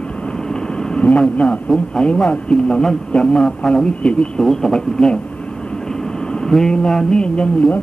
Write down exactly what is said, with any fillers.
ไม่น่าสงสัยว่าสิ่งเหล่านั้นจะมาพาเราวิเศษวิโสต่อไปอีกแล้วเวลานี้ยังเหลือ